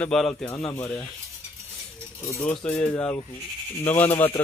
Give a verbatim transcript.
बारह ध्यान ना मारे तो दोस्तों ये नवा नवा